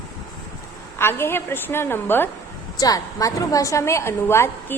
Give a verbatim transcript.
आगे है प्रश्न नंबर चार, मातृभाषा में अनुवाद की